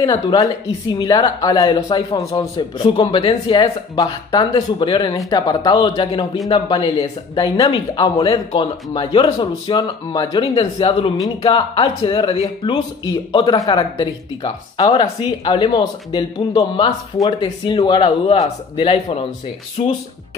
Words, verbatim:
natural y similar a la de los iPhones once Pro. Su competencia es bastante superior en este apartado, ya que nos brindan paneles Dynamic AMOLED con mayor resolución, mayor intensidad lumínica, H D R diez plus y otras características. Ahora sí, hablemos del punto más fuerte sin lugar a dudas del iPhone once, sus